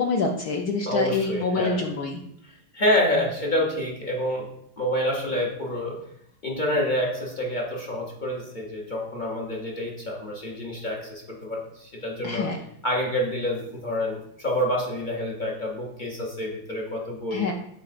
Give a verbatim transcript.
কমে যাচ্ছে। এই জিনিসটা এই অবশ্যই, মোবাইলের হ্যাঁ। জন্যই। হ্যাঁ, হ্যাঁ, সেটাও ঠিক এবং মোবাইল আসলে পুরো ইন্টারনেটের অ্যাক্সেস টাকে এত সহজ করে দিচ্ছে যে যখন আমাদের যেটা ইচ্ছা আমরা সেই জিনিসটা অ্যাক্সেস করতে পারতেছি। সেটার জন্য হ্যাঁ। আগেকার দিনে ধরেন সবার বাসায়ই দেখা যেত একটা বুক কেস আছে ভিতরে কত বই। হ্যাঁ।